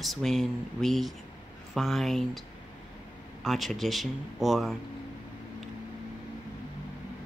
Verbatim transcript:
It's when we find our tradition or